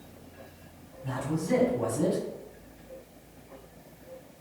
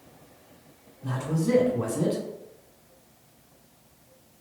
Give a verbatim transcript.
That was it, was it?